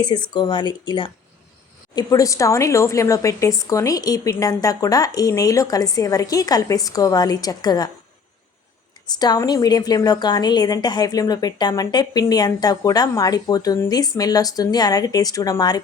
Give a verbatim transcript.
వేసేసుకోవాలి ఇలా. ఇప్పుడు స్టవ్ని లో ఫ్లేమ్లో పెట్టేసుకొని ఈ పిండి అంతా కూడా ఈ నెయ్యిలో కలిసే వరకు కలిపేసుకోవాలి చక్కగా. స్టవ్ని మీడియం ఫ్లేమ్లో కానీ లేదంటే హై ఫ్లేమ్లో పెట్టామంటే పిండి అంతా కూడా మాడిపోతుంది, స్మెల్ వస్తుంది, అలాగే టేస్ట్ కూడా మారి